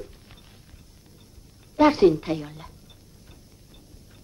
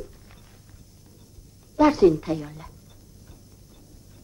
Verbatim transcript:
Ders intayollar.